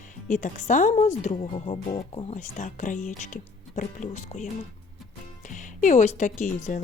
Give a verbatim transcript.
І так само з другого боку, ось так краєчки приплюскуємо. І ось такий зелений